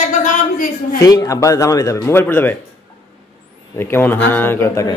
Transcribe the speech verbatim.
একবার জামা ভিজেইছো হ্যাঁ সি আব্বা জামা ভিজাবে মোবাইল পড়ে যাবে কেমন হ্যাঁ করে তাকায়